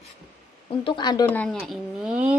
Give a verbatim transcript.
Untuk adonannya ini